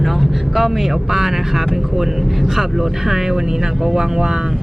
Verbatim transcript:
เนาะก็มีโอป้านะคะเป็นคนขับรถให้วันนี้นางก็ว่างๆ